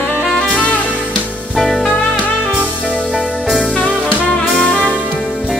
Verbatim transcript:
(no speech)